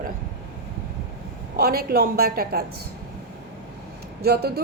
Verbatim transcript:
অনেক লম্বা একটা কাজ। যতদূর